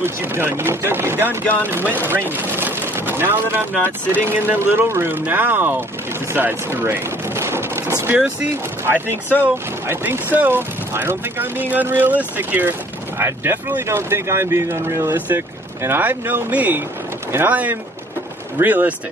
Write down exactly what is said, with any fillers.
What you've done, you've done, you've done, gone and went raining. Now that I'm not sitting in the little room, now it decides to rain. Conspiracy? I think so. I think so. I don't think I'm being unrealistic here. I definitely don't think I'm being unrealistic. And I know me, and I am realistic.